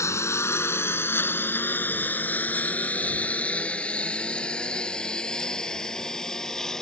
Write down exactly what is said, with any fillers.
(no speech)